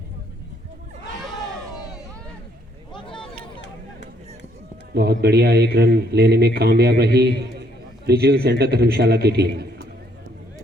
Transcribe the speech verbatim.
बहुत बढ़िया, एक रन लेने में कामयाब रही रिजनल सेंटर धर्मशाला की टीम।